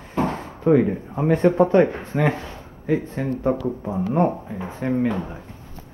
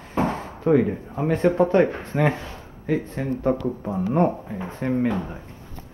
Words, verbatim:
トイレ、アメセパタイプですね。はい、洗濯パンの、えー、洗面台。